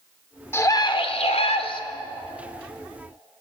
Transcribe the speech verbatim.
(no speech)